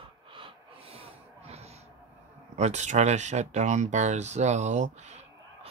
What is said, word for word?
Let's try to shut down Barzell.